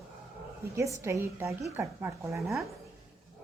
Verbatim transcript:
ಹೀಗೆ ಸ್ಟ್ರೈಟಾಗಿ ಕಟ್ ಮಾಡ್ಕೊಳ್ಳೋಣ.